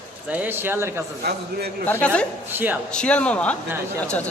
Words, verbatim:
যাই শিয়ালের কাছে। তার কাছে শিয়াল শিয়াল মামা। আচ্ছা আচ্ছা।